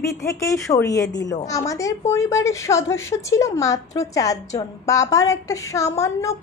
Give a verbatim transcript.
থেকেই সরিয়ে দিল। আমাদের পরিবারের সদস্য ছিল মাত্র চারজন। বাবার একটা সামান্য